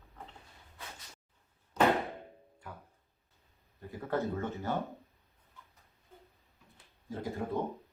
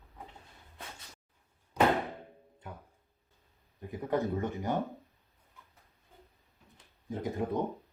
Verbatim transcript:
자, 이렇게 끝까지 눌러주면 이렇게 들어도